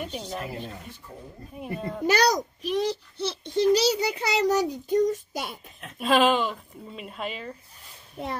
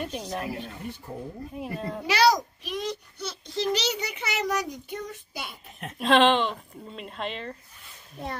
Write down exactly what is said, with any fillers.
him down there. He's cold. Hanging out. No, he he he needs to climb on the two step. Oh, you mean higher? Yeah.